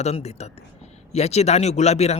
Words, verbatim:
देतात. याचे दाणे गुलाबी रंग